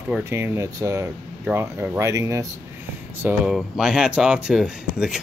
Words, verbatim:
software team that's uh, draw, uh, writing this. So my hat's off to the